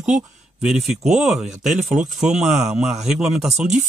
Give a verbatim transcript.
verificou, até ele falou que foi uma, uma regulamentação difícil.